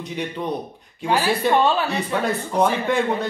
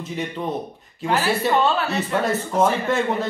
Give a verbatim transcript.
diretor, que vai você na escola, né? Isso, vai na escola e pergunta.